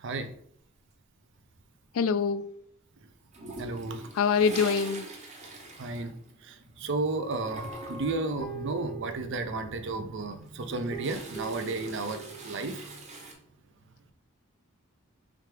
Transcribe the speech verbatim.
Hi. Hello, Hello. how are you doing? Fine. So, uh, do you know what is the advantage of uh, social media nowadays in our life?